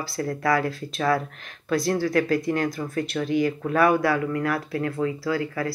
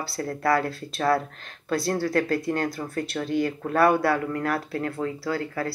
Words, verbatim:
fapsele tale, Fecioară, păzindu-te pe tine într-o feciorie, cu lauda luminat pe nevoitorii care